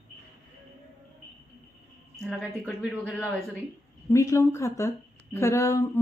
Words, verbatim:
ह्याला काय तिखट मीठ वगैरे लावायचं नाही. मीठ लावून खातात खरं.